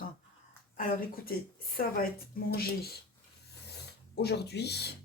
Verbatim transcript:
Alors écoutez, ça va être mangé aujourd'hui.